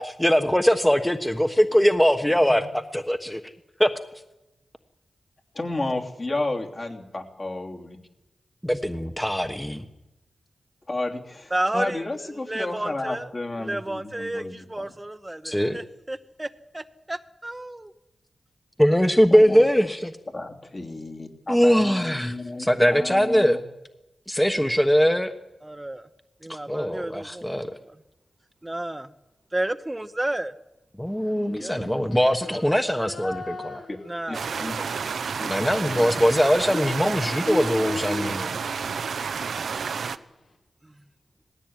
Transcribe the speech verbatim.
یه لحظه خودش هم ساکت شد، گفت فکر کن یه مافیا برد داداشی. تو مافیای البهاری ببین تاری تاری تاری راستی گفت آخر هفته من لوانته یکیش بارسا رو زده. چه؟ بایشو بهش دقیقه چنده؟ سه شروع شده؟ آره وقت داره. نه دقیقه پونزده میزنه بابا. بارسا تو خونهش هم هست بازی فکر کنم. نه من نه باز بازی اولش هم میهمان شروع که بازی دومش هم